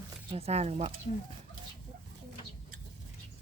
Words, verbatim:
มาซ่าหนึ่งบ่